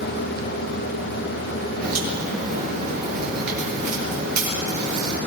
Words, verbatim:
(no speech)